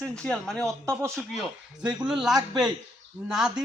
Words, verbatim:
essential মানে অত্যাবশ্যকীয় যেগুলো লাগবেই না